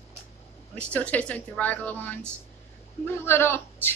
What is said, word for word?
They still taste like the regular ones. A little